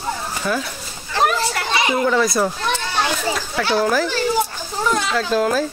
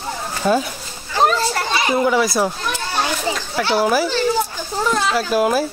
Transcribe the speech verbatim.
হ্যাঁ তুমি কটা পাইছো? একটা পাও নাই? একটা পাও নাই?